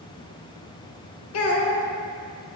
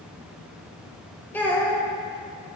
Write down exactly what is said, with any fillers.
Yeah.